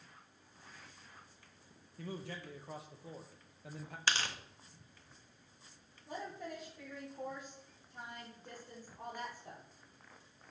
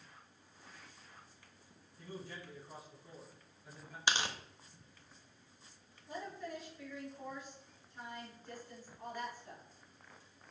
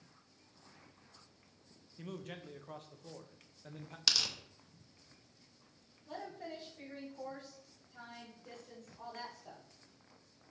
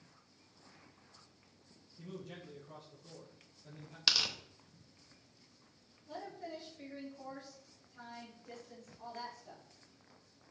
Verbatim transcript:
He moved gently across the floor, and then back. Let him finish figuring course, time, distance, all that stuff.